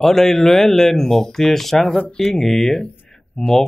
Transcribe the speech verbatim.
Ở đây lóe lên một tia sáng rất ý nghĩa. Một